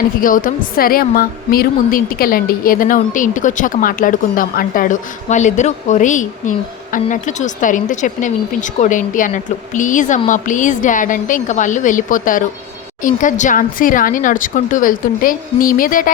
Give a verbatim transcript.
దానికి గౌతమ్ సరే అమ్మా మీరు ముందు ఇంటికి వెళ్ళండి, ఏదైనా ఉంటే ఇంటికి వచ్చాక మాట్లాడుకుందాం అంటాడు. వాళ్ళిద్దరూ ఒరేయ్ నీ అన్నట్లు చూస్తారు, ఇంత చెప్పినా వినిపించుకోడేంటి అన్నట్లు. ప్లీజ్ అమ్మా ప్లీజ్ డాడ్ అంటే ఇంకా వాళ్ళు వెళ్ళిపోతారు. ఇంకా ఝాన్సీ రాణి నడుచుకుంటూ వెళ్తుంటే నీ మీద